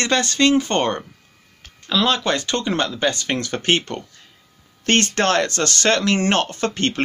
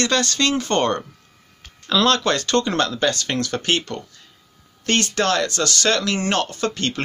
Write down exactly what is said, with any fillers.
the best thing for them. And likewise, talking about the best things for people, these diets are certainly not for people